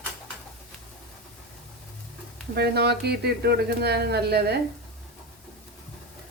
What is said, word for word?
അപ്പോൾ നോക്കിയിട്ട് ഇട്ട് കൊടുക്കുന്നതാണ് നല്ലത്.